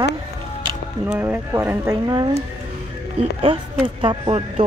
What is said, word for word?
nueve cuarenta y nueve y este está por